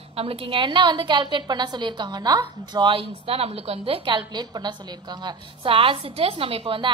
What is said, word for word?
நம்மளுக்கு இங்க என்ன வந்து கால்குலேட் பண்ண சொல்லியிருக்காங்கன்னா டிராயிங்ஸ் தான் நம்மளுக்கு வந்து கால்குலேட் பண்ண சொல்லியிருக்காங்க. ஸோ ஆஸ் இட் இஸ் நம்ம இப்போ வந்து